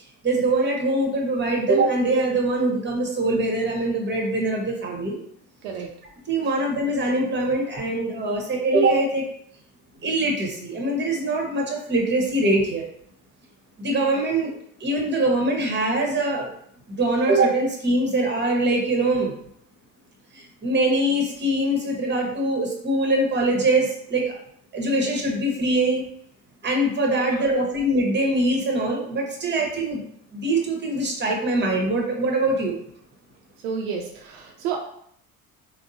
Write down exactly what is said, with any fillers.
There's no one at home who can provide them, and they are the one who become the sole bearer, I mean, the breadwinner of the family. Correct. I think one of them is unemployment, and uh, secondly, I think illiteracy. I mean, there is not much of literacy rate here. The government, even the government has uh, drawn out certain schemes. There are, like, you know, many schemes with regard to school and colleges, like education should be free, and for that they're offering midday meals and all. But still, I think these two things which strike my mind. What what about you? So yes. So